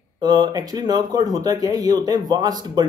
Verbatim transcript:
actually nerve cord होता क्या है, ये होता है वास्ट बंडल